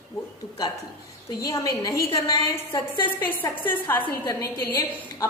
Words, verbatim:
वो तुक्का थी। तो ये हमें नहीं करना है। सक्सेस पे सक्सेस हासिल करने के लिए